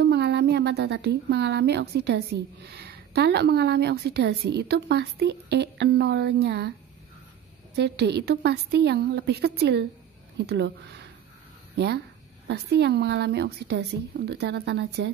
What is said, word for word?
mengalami apa tadi? Mengalami oksidasi. Kalau mengalami oksidasi itu pasti E nol-nya C D itu pasti yang lebih kecil gitu loh. Ya, pasti yang mengalami oksidasi. Untuk catatan aja.